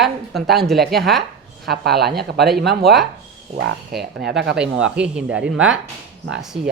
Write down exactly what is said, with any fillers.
tentang jeleknya ha, hafalannya kepada Imam wa Waqi'. Ternyata kata Imam Waqi' hindarin ma maksiat.